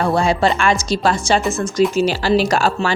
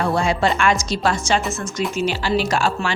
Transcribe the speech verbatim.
हुआ है, पर आज की पाश्चात्य संस्कृति ने अन्य का अपमान